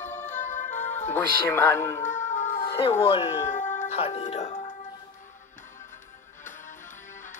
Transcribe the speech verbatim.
무심한 세월 하니라.